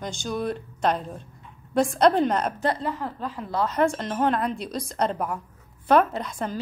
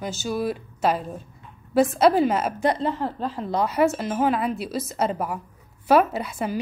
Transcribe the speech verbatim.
منشور تايلور. بس قبل ما أبدأ راح نلاحظ أنه هون عندي أس أربعة، فرح سميه